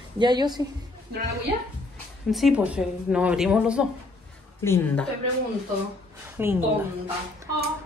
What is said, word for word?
Ya, yo sí. ¿No lo hago ya? Sí, pues nos abrimos los dos. Linda. Te pregunto. Linda. Tonta. Oh.